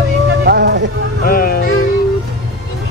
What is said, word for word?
Bye. Bye.